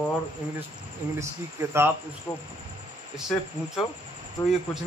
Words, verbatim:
और English English की किताब इसको इससे पूछो तो ये कुछ